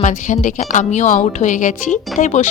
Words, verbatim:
মাঝখান থেকে আমিও আউট হয়ে গেছি, তাই বসে